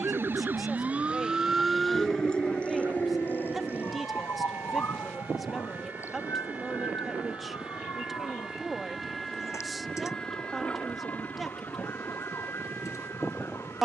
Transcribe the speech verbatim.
successive rain Barbados, every detail stood vividly in his memory up to the moment at which, returning aboard, he stepped onto his deck again.